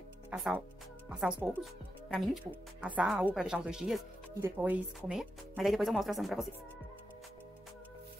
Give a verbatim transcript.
assar, assar aos poucos. Pra mim, tipo, assar ou pra deixar uns dois dias e depois comer. Mas aí depois eu mostro assando pra vocês.